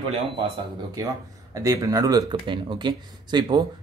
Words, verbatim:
வழியாகவும் பாஸ் ஆகுது. ஓகேவா, அதே இப்படி நடுவில் இருக்க பிளேன். ஓகே, ஸோ இப்போது